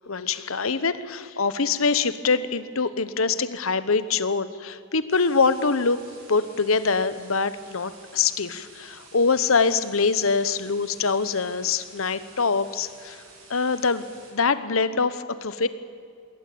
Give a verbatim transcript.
Vanshika. Even office wear shifted into interesting hybrid zone. People want to look put together but not stiff. Oversized blazers, loose trousers, night tops. Uh, the that blend of a profit